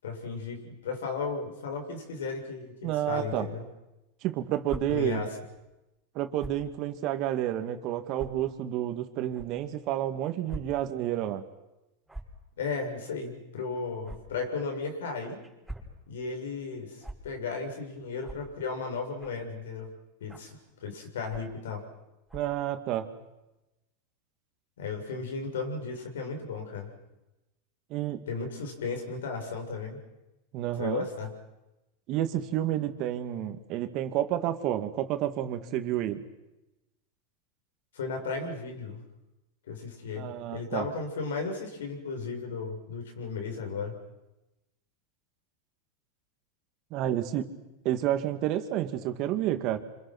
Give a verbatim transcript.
Pra fingir, pra falar, o- falar o que eles quiserem que, que eles Ah, falem, tá. entendeu? Tipo, para Com poder I A, assim. para poder influenciar a galera, né? Colocar o rosto do- dos presidentes e falar um monte de, de asneira lá. É, isso aí, pro, pra economia cair e eles pegarem esse dinheiro para criar uma nova moeda, entendeu? Eles, pra eles ficarem ricos e tal. Ah, tá. É, o filme gira em torno disso, só que é muito bom, cara. E, Tem muito suspense, muita ação também. Você vai aham. gostar. E esse filme ele tem, ele tem qual plataforma? Qual plataforma que você viu ele? Foi na Prime Video que eu assisti ele. Ah, Ele tava tá. como o filme mais assistido, inclusive, do, do último mês agora. Ah, esse, esse eu achei interessante, esse eu quero ver, cara.